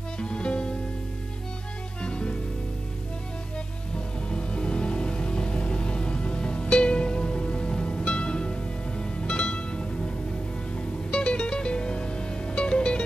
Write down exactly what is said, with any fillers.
(no speech)